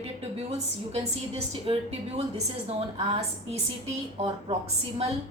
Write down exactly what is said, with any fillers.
tubules. You can see this tubule. This is known as P C T or proximal